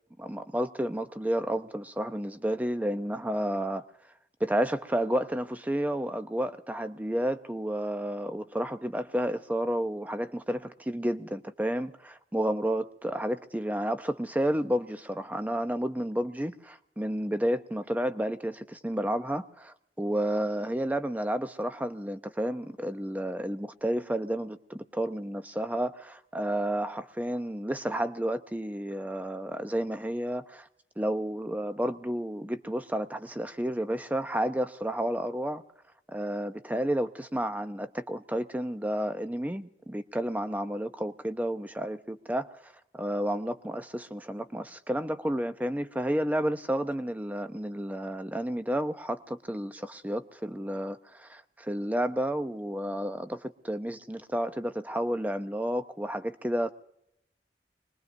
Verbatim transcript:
مالتي مالتي بلاير افضل الصراحه بالنسبه لي، لانها بتعيشك في اجواء تنافسيه واجواء تحديات و... والصراحه بتبقى فيها اثاره وحاجات مختلفه كتير جدا، انت فاهم، مغامرات، حاجات كتير. يعني ابسط مثال بابجي الصراحه، انا انا مدمن بابجي من بدايه ما طلعت، بقالي كده ست سنين بلعبها. وهي لعبه من الالعاب الصراحه اللي انت فاهم ال- المختلفه، اللي دايما بت- بتطور من نفسها. آه، حرفيا لسه لحد دلوقتي آه، زي ما هي. لو آه، برضو جيت تبص على التحديث الأخير يا باشا، حاجة الصراحة ولا أروع. آه، بيتهيألي لو تسمع عن أتاك أون تايتن، ده أنمي بيتكلم عن عمالقة وكده ومش عارف ايه وبتاع، آه، وعملاق مؤسس ومش عملاق مؤسس، الكلام ده كله يعني فاهمني. فهي اللعبة لسه واخدة من ال من ال الأنمي ده، وحطت الشخصيات في ال في اللعبة، وأضافت ميزة إن أنت تقدر تتحول لعملاق وحاجات كده.